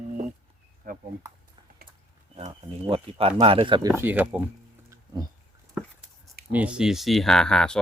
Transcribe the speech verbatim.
ครับผมอันนี้งวดที่ผ่านมาด้วยครับเอฟซีครับผมมีสี่สี่ห้าห้า